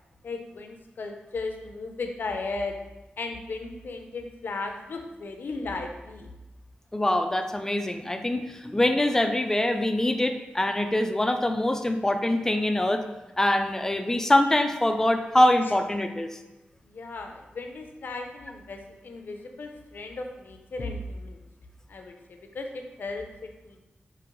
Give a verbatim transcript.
Like wind sculptures move with the air, and wind painted flags look very lively. Wow, that's amazing. I think wind is everywhere. We need it, and it is one of the most important thing in Earth. And uh, we sometimes forgot how important it is. Yeah, wind is like an invis- invisible friend of nature and humans, I would say, because it helps, it